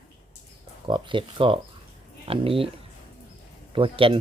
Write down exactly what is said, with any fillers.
ประกอบเสร็จก็อันนี้ตัวแกน